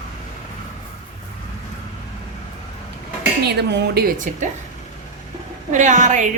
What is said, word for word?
ഇനി ഇത് മൂടി വെച്ചിട്ട് ഒരു ആറ് ഏഴ്